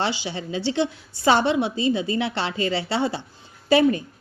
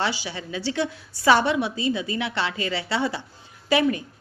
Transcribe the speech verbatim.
શહેર નજીક સાબરમતી નદીના કાંઠે રહેતા હતા. તેમણે